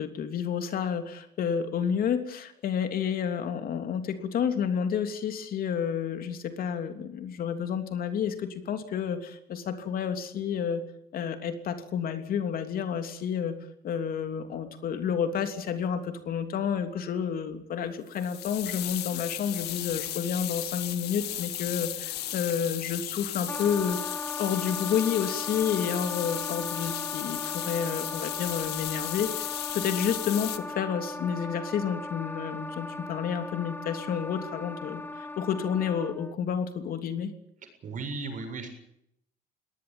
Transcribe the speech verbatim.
de vivre ça, heu, au mieux et et heu, en en t'écoutant, je me demandais aussi si, heu, je sais pas, heu, j'aurais besoin de ton avis. Est-ce que tu penses que, heu, ça pourrait aussi, heu heu, être pas trop mal vu, on va dire, heu, si, heu heu, entre le repas, si ça dure un peu trop longtemps et que je, heu, voilà, que je prenne un temps, que je monte dans ma chambre, je dise, heu: «Je reviens dans cinq dix minutes», mais que, heu, je souffle un peu, heu, hors du bruit aussi et hors, heu, hors de ce qui pourrait, heu, on va dire, heu, m'énerver. Peut-être justement pour faire, heu, c les exercices dont tu me dont tu me parlais, un peu de méditation ou autre avant de retourner au au «combat» entre gros guillemets? Oui, oui, oui.